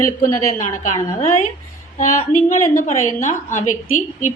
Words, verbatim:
നിൽക്കുന്നത് എന്നാണ് കാണുന്നത്. അതായത് നിങ്ങൾ എന്ന് പറയുന്ന വ്യക്തി